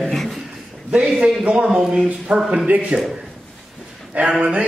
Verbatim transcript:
They think normal means perpendicular. And when they